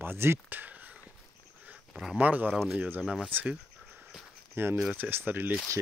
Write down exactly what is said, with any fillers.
भजिट भ्रमण गराउने योजनामा छु। यहाँनिर चाहिँ यसरी लेखिएको